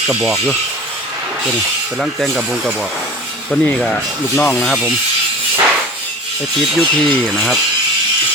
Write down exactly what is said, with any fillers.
กระบอกอยู่ตัวนี้กำลังแต่งกระบงกระบอกตัวนี้กับลูกน้องนะครับผมไปติดอยู่ที่นะครับ